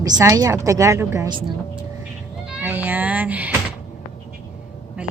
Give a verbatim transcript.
Bisaya o Tagalog guys, no? Ayan.